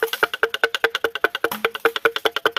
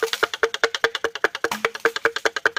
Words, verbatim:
(no speech)